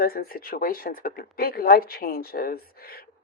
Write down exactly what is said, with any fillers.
in situations with big life changes